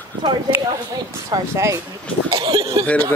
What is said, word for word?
Tarjay all the way. Tarjay.